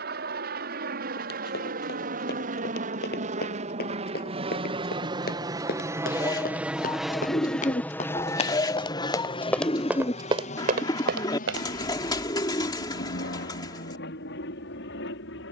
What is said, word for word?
(no speech)